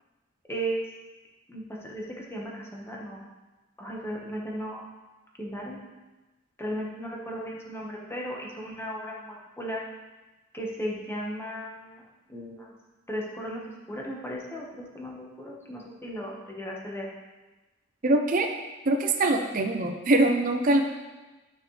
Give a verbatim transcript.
Es, mi pastor dice que se llama Cassandra, no, ay, realmente no, Quintana, realmente no recuerdo bien su nombre, pero hizo una obra muy popular que se llama Las Tres Coronas Oscuras, me parece, o Tres Coronas Oscuros, no sé si lo, lo llegaste a leer. Creo que, creo que esta lo tengo, pero nunca